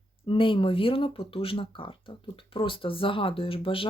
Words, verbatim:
Неймовірно потужна карта. Тут просто загадуєш бажання.